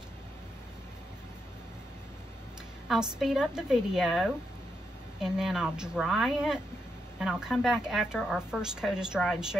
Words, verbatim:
I'll speed up the video and then I'll dry it, and I'll come back after our first coat is dry and show